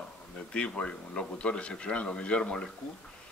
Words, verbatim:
de tipo y un locutor excepcional, don Guillermo Lescú,